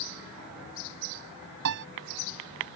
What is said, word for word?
(no speech)